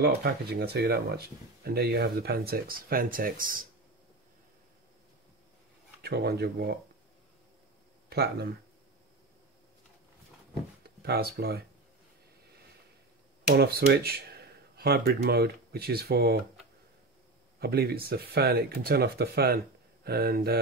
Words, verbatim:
A lot of packaging, I'll tell you that much. And there you have the Pantex, Phanteks, twelve hundred watt, platinum, power supply, on off switch, hybrid mode, which is for, I believe it's the fan, it can turn off the fan, and uh,